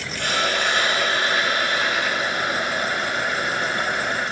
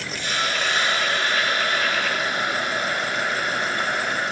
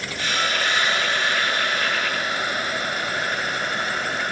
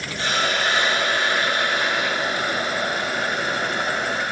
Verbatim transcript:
(no speech)